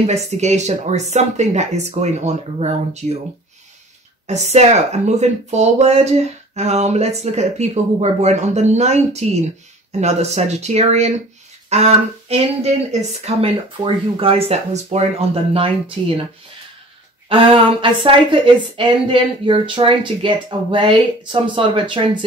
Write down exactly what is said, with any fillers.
investigation or something that is going on around you. So I'm moving forward. Um, let's look at the people who were born on the nineteenth, another Sagittarian. Um, ending is coming for you guys that was born on the nineteenth. Um, a cycle is ending. You're trying to get away, some sort of a transition.